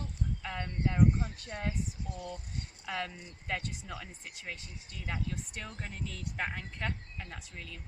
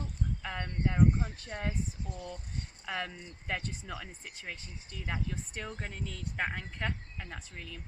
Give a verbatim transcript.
um, they're unconscious, or um, they're just not in a situation to do that, you're still going to need that anchor, and that's really important.